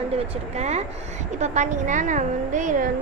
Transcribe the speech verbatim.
வந்து வச்சுருக்கேன். இப்போ பார்த்தீங்கன்னா நான் வந்து இதில்